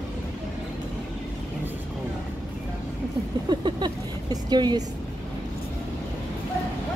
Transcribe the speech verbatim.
It's curious.